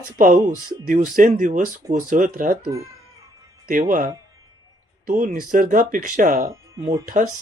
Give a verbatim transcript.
पाऊस दिवसेंदिवस कोसळत राहतो तेव्हा तो निसर्गापेक्षा मोठा